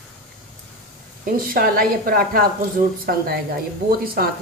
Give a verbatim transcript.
इंशाल्लाह ये पराठा आपको जरूर पसंद आएगा। ये बहुत ही साथ